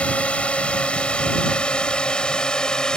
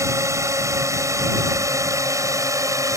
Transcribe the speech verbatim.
(no speech)